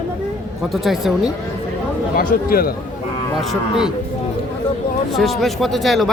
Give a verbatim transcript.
কত চাইছে উনি? বাষট্টি হাজার। বাষট্টি শেষমেশ কত চাইলো?